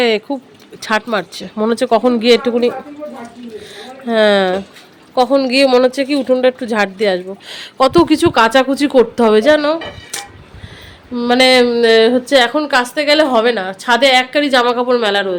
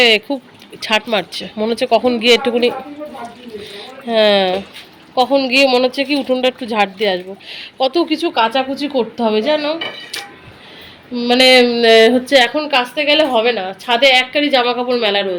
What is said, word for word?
খুব ছাট মারছে, মনে হচ্ছে কখন গিয়ে একটুখানি, হ্যাঁ কখন গিয়ে মনে হচ্ছে কি উঠোনটা একটু ঝাড় দিয়ে আসবো। কত কিছু কাচাকুচি করতে হবে জানো, মানে হচ্ছে এখন কাচতে গেলে হবে না, ছাদে এক কারি জামা কাপড় মেলা রয়েছে।